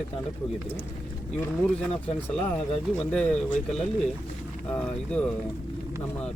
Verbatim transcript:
ತಾಂಡಕ್ಕೆ ಹೋಗಿದ್ವಿ. ಇವರು ಮೂರು ಜನ ಫ್ರೆಂಡ್ಸ್ ಅಲ್ಲ, ಹಾಗಾಗಿ ಒಂದೇ ವೆಹಿಕಲಲ್ಲಿ ಇದು ನಮ್ಮ